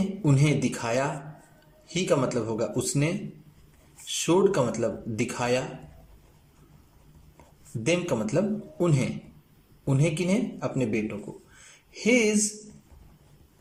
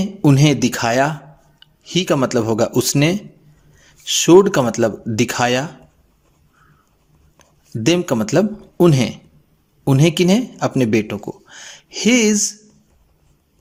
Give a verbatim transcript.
उन्हें दिखाया, ही का मतलब होगा उसने, शोड का मतलब दिखाया, देम का मतलब उन्हें, उन्हें किन्हें? अपने बेटों को। हिज